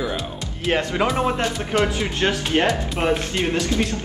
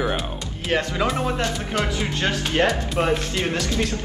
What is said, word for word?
Yes, we don't know what that's the code to just yet, but Steven, this could be something